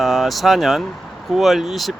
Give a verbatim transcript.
사 년 구월 이십